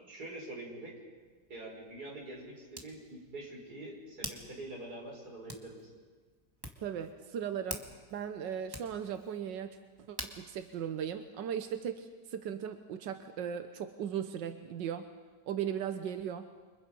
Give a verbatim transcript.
Şöyle sorayım direkt. Yani dünyada gezmek istediğin ilk beş ülkeyi sebepleriyle beraber sıralayabilir misin? Tabii sıralarım. Ben e, şu an Japonya'ya çok, çok yüksek durumdayım. Ama işte tek sıkıntım uçak e, çok uzun süre gidiyor. O beni biraz geriyor.